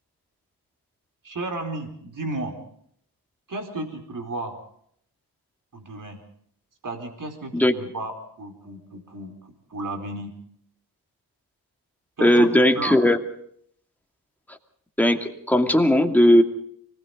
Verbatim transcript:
Cher ami, dis-moi, qu'est-ce que tu prévois pour demain? C'est-à-dire, qu'est-ce que tu De, prévois pour, pour, pour, pour, pour l'avenir? Quels euh, sont tes donc, plans? euh, donc, comme tout le monde, euh,